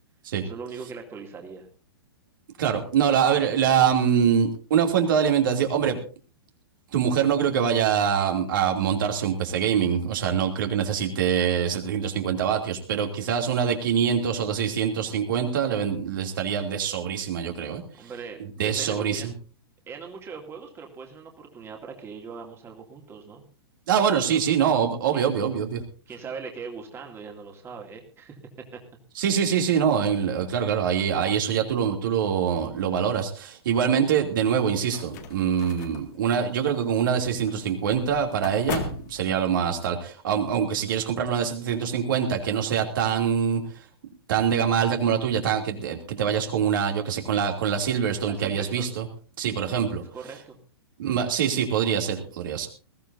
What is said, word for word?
Eso es Sí. lo único que le actualizaría. Claro, no, la- a ver, la, mm, una fuente de alimentación, hombre, tu mujer no creo que vaya a montarse un P C gaming, o sea, no creo que necesite setecientos cincuenta vatios, pero quizás una de quinientos o de seiscientos cincuenta le, ven- le estaría de sobrísima, yo creo, ¿eh? Hombre, De depende porque ella, sobrísima. ella no es mucho de juegos, pero puede ser una oportunidad para que ella y yo hagamos algo juntos, ¿no? Ah, bueno, sí, sí, no, ob- obvio, ¿Quién, obvio, obvio, obvio. quién sabe le quede gustando? Ya no lo sabe, ¿eh? Sí, sí, sí, sí, no, el- claro, claro, ahí, ahí eso ya tú lo, tú lo, lo valoras. Igualmente, de nuevo, insisto, mm, una, yo creo que con una de seiscientos cincuenta para ella sería lo más tal. Aun- Aunque si quieres comprar una de setecientos cincuenta que no sea tan, tan de gama alta como la tuya, tan- que te, que te vayas con una, yo que sé, con la, con la La Silverstone que habías Silverstone, visto. Sí, por es ejemplo. correcto. Ma- Sí, sí, podría ser, podría ser.